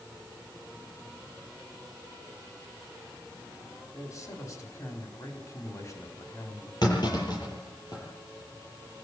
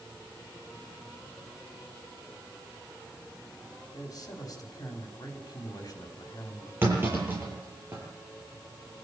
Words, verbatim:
They had set us to carrying a great accumulation of the ham.